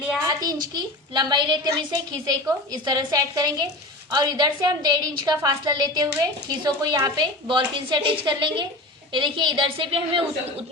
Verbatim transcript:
लिया सात इंच की लंबाई लेते हुए इसे खीसे को इस तरह से ऐड करेंगे और इधर से हम डेढ़ इंच का फासला लेते हुए खीसों को यहाँ पे बॉल पिन से अटैच कर लेंगे। ये देखिए इधर से भी हमें